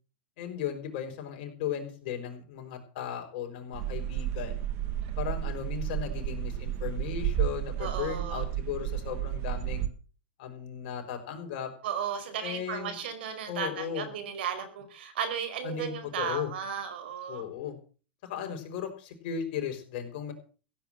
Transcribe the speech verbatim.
And yun, 'di ba, yung sa mga influence din ng mga tao, ng mga kaibigan, parang ano, minsan nagiging misinformation, nabu-burnout Oo. siguro sa sobrang daming, um, natatanggap. Oo, sa daming And impormasyon 'no, na natatanggap, oo. 'di nila alam kung ano yu alin Ano dun yung yung totoo? tama, oo. Oo. Tsaka ano, siguro security risk din kung may